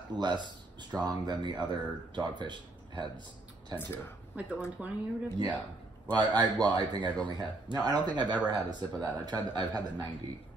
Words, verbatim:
less strong than the other dogfish heads tend to. Like the one twenty you were doing? Yeah. Well, I, I well I think I've only had no. I don't think I've ever had a sip of that. I've tried. I've had the ninety.